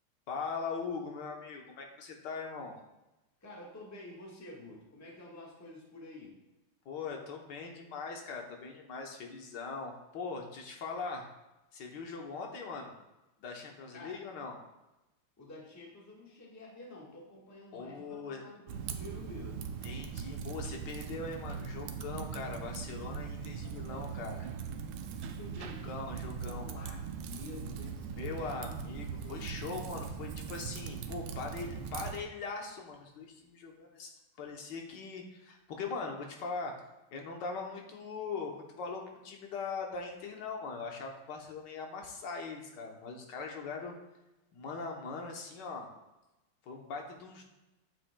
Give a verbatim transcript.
Fala, Hugo, meu amigo, como é que você tá, irmão? Cara, eu tô bem, e você, Guto? Como é que andam as coisas por aí? Pô, eu tô bem demais, cara, tô bem demais, felizão. Pô, deixa eu te falar, você viu o jogo ontem, mano? Da Champions League ou Cara, não? o da Champions eu não cheguei a ver, não. Tô acompanhando mais o Ô, Campeonato Brasileiro mesmo. entendi. Pô, você perdeu, hein, mano? Jogão, cara, Barcelona e Inter de Milão, cara. Jogão, jogão. Clássico mesmo, né? Meu amigo, foi show, mano. Foi tipo assim, pô, parelh- parelhaço, mano. Os dois times jogando. assim, Parecia que. Porque, mano, vou te falar, eu não dava muito, muito valor pro time da, da Inter, não, mano. Eu achava que o Barcelona ia amassar eles, cara. Mas os caras jogaram mano a mano, assim, ó. Foi um baita de um.